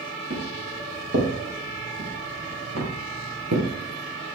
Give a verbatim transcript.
(no speech)